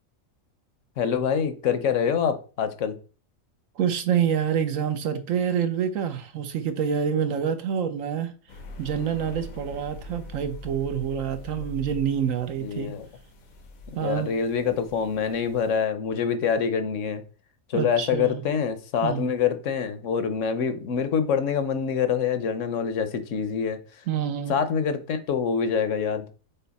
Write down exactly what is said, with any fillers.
Hello भाई, कर क्या रहे हो आप आजकल? कुछ नहीं यार, एग्जाम सर पे है रेलवे का। उसी की तैयारी में लगा था और मैं जनरल नॉलेज पढ़ रहा था भाई। बोर हो रहा था, मुझे नींद आ रही थी। यार यार हाँ। रेलवे का तो फॉर्म मैंने ही भरा है, मुझे भी तैयारी करनी है। चलो ऐसा अच्छा। करते हैं, साथ हम्म। में करते हैं। और मैं भी, मेरे को भी पढ़ने का मन नहीं कर रहा था यार, जनरल नॉलेज ऐसी चीज ही है। हम्म। साथ में करते हैं तो हो भी जाएगा याद।